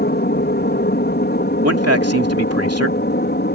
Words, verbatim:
One fact seems to be pretty certain.